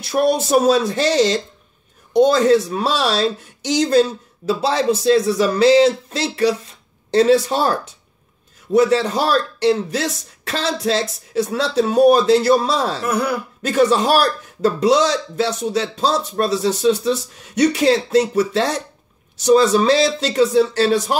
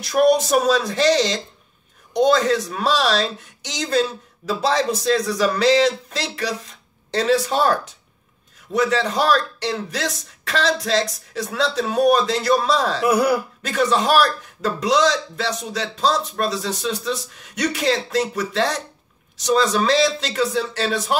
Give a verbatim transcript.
control someone's head or his mind, even the Bible says, as a man thinketh in his heart. Well, that heart in this context is nothing more than your mind. Uh-huh. Because the heart, the blood vessel that pumps, brothers and sisters, you can't think with that. So as a man thinketh in, in his heart,